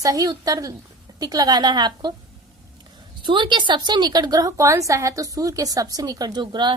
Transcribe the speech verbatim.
सही उत्तर टिक लगाना है आपको। सूर्य के सबसे निकट ग्रह कौन सा है? तो सूर्य के सबसे निकट जो ग्रह